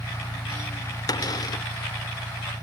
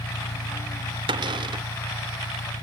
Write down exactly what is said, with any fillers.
(no speech)